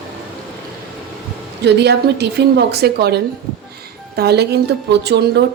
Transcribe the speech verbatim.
যদি আপনি টিফিন বক্সে করেন তাহলে কিন্তু প্রচণ্ড